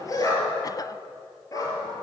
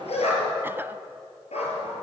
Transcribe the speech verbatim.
Ciao.